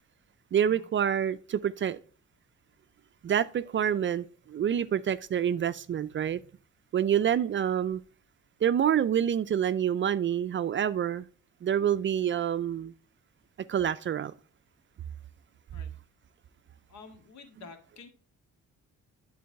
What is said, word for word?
They require to protect that requirement really protects their investment, right? When you lend, um, they're more willing to lend you money. However, there will be um, a collateral. Right. Um, with that, can